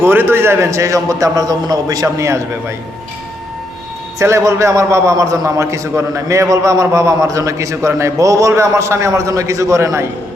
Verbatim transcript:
গড়ে তুই যাবেন সেই সম্পত্তি আপনার জন্য অভিশাপ নিয়ে আসবে ভাই। ছেলে বলবে আমার বাবা আমার জন্য আমার কিছু করে নাই, মেয়ে বলবে আমার বাবা আমার জন্য কিছু করে নাই, বউ বলবে আমার স্বামী আমার জন্য কিছু করে নাই।